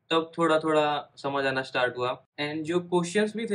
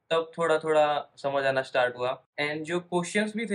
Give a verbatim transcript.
तब थोड़ा थोड़ा समझ आना स्टार्ट हुआ। एंड जो क्वेश्चंस भी थे